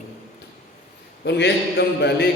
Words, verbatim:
Oke, kembali